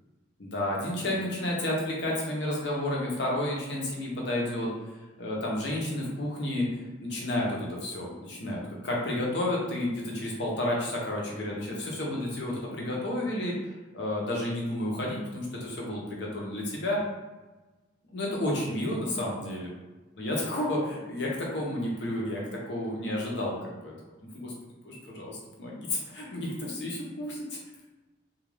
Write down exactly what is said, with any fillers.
Да, один человек начинает тебя отвлекать своими разговорами, второй член семьи подойдет, э, там женщины в кухне начинают вот это всё, начинают как как приготовят, ты где-то через полтора часа, короче говоря, начи всё-всё мы для тебя вот это приготовили, э, даже и не думай уходить, потому что это всё было приготовлено для тебя. Ну, это очень мило на самом деле. Но я такого я к такому не привык, я к такому не ожидал как бы. Это, господи боже, пожалуйста, помогите, мне это всё еще кушать.